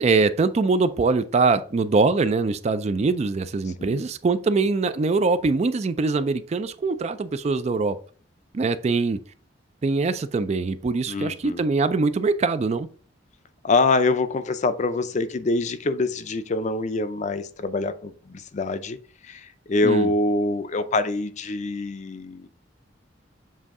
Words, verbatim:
É, tanto o monopólio tá no dólar, né, nos Estados Unidos, dessas Sim. empresas, quanto também na na Europa, e muitas empresas americanas contratam pessoas da Europa, né, tem tem essa também, e por isso que eu acho que Uhum. também abre muito mercado, não? Ah, eu vou confessar pra você que desde que eu decidi que eu não ia mais trabalhar com publicidade, Hum. eu eu parei de